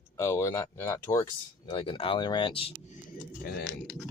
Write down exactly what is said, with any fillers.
Oh, we're not. They're not Torx. They're like an Allen wrench, and then